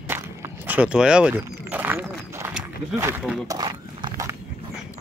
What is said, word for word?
Что, твоя, Вадим? Держи,